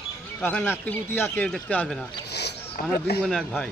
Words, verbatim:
তখন নাতিপুতি আর কেউ দেখতে আসবে না, আমরা দুই বোন এক ভাই।